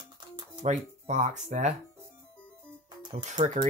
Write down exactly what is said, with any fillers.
right box there. No trickery.